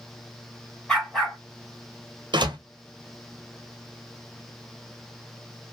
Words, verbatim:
(no speech)